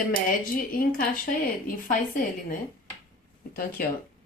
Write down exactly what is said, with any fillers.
mede e encaixa ele, e faz ele, né? Então aqui, ó,